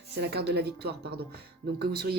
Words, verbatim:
C'est la carte de la victoire, pardon. Donc que vous soyez